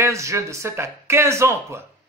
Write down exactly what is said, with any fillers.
quinze jeunes de sept à quinze ans, quoi.